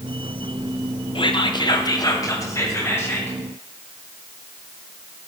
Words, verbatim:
Limai Kidoti Hotel Fifth Meshing.